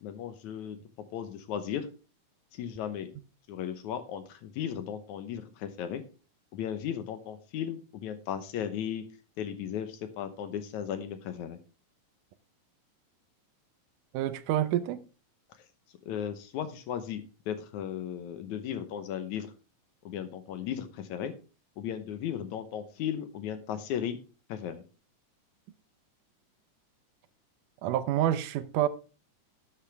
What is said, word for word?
Maintenant, je te propose de choisir, si jamais tu aurais le choix, entre vivre dans ton livre préféré, ou bien vivre dans ton film, ou bien ta série télévisée, je sais pas, ton dessin animé préféré. Euh, tu peux répéter? Euh, soit tu choisis d'être, euh, de vivre dans un livre, ou bien dans ton livre préféré, ou bien de vivre dans ton film, ou bien ta série préférée. Alors moi, je suis pas